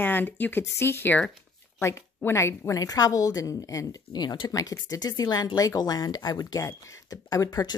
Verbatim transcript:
And you could see here, like when I when I traveled and and you know took my kids to Disneyland, Legoland, I would get the I would purchase